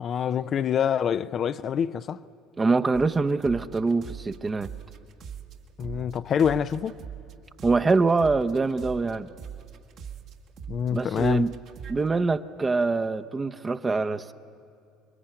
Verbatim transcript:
اه، جون كينيدي ده رئي... كان رئيس امريكا صح؟ اما هو كان رئيس امريكا اللي اختاروه في الستينات. مم. طب حلو يعني اشوفه. هو حلو، آه، جامد اوي يعني. مم. بس تمام. بما انك آه، تكون اتفرجت على